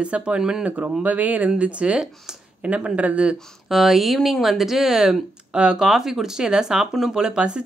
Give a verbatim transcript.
Disappointment எனக்கு ரொம்பவே இருந்துச்சு. என்ன பண்ணுறது, ஈவினிங் வந்துட்டு காஃபி குடிச்சிட்டு ஏதாவது சாப்பிடணும் போல் பசி